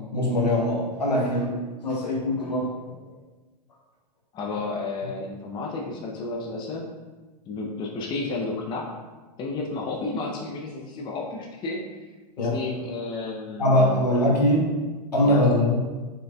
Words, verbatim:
Muss man ja auch anerkennen. Das hast du echt gut gemacht. Aber äh, Informatik ist halt sowas, weißt du, das bestehe ich dann so knapp. Denke ich jetzt mal, hoffe ich mal zumindest, dass ich es überhaupt bestehe. Ja. Deswegen, ähm, Aber, aber Lucky, andere